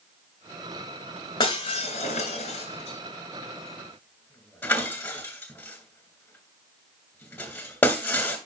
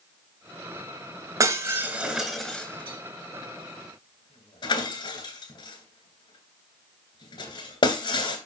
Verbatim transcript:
(no speech)